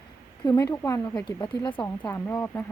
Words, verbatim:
คือไม่ทุกวันเราค่ะเก็บอาทิตย์ละสองสามรอบนะคะ